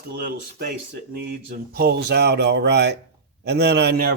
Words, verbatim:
the little space it needs and pulls out all right. And then I never